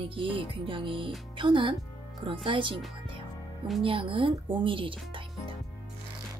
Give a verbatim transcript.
이게 굉장히 편한 그런 사이즈인 것 같아요. 용량은 오 밀리리터입니다.